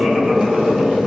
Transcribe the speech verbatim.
(no speech)